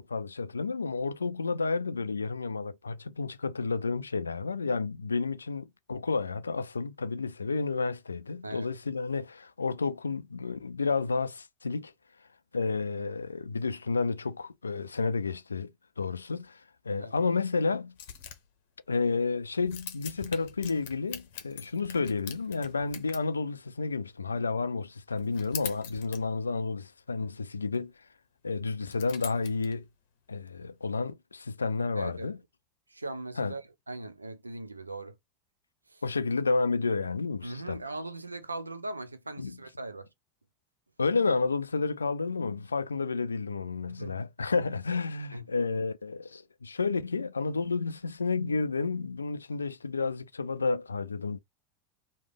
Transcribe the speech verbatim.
fazla şey hatırlamıyorum ama ortaokula dair de böyle yarım yamalak parça pinçik hatırladığım şeyler var. Yani benim için okul hayatı asıl tabii lise ve üniversiteydi. Evet. Dolayısıyla hani ortaokul e, biraz daha silik. Ee, bir de üstünden de çok e, sene de geçti doğrusu. Ee, Evet. ama mesela ee, şey lise tarafıyla ilgili e, şunu söyleyebilirim. Yani ben bir Anadolu Lisesi'ne girmiştim. Hala var mı o sistem bilmiyorum ama bizim zamanımızda Anadolu Lisesi, Fen Lisesi gibi e, düz liseden daha iyi e, olan sistemler Evet, evet. vardı. Şu an Ha, mesela aynen evet dediğin gibi doğru. o şekilde devam ediyor yani değil mi bu Hı hı. sistem? Anadolu liseleri kaldırıldı ama işte fen lisesi vesaire var. Öyle mi? Anadolu liseleri kaldırıldı mı? Farkında bile değildim onun mesela. Ee, Şöyle ki Anadolu Lisesi'ne girdim. Bunun için de işte birazcık çaba da harcadım.